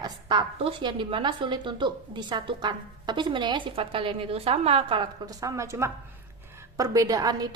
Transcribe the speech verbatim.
status yang dimana sulit untuk disatukan. Tapi sebenarnya sifat kalian itu sama, karakter sama, cuma perbedaan itu